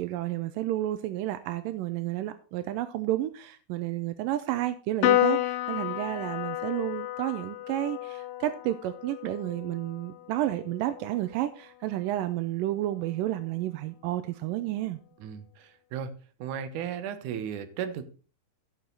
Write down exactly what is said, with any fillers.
rồi thì mình sẽ luôn luôn suy nghĩ là, à, cái người này người ta nói người ta nói không đúng, người này người ta nói sai, kiểu là như thế. Nên thành ra là mình sẽ luôn có những cái cách tiêu cực nhất để người mình nói lại, mình đáp trả người khác, nên thành ra là mình luôn luôn bị hiểu lầm là như vậy. Ồ, thiệt sự á nha. Ừm, rồi, ngoài ra đó thì trên thực